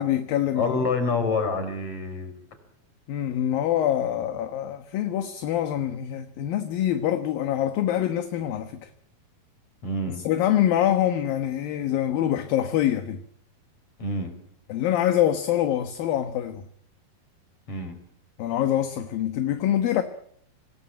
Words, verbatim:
بيتكلم عن. الله ينور عليك. مم، ما هو في بص معظم الناس دي برضو انا على طول بقابل ناس منهم على فكره، بس امم. بتعامل معاهم يعني ايه زي ما بيقولوا باحترافيه كده. امم. اللي انا عايز اوصله بوصله عن طريقهم. امم. انا عايز اوصل كلمتين بيكون مديرك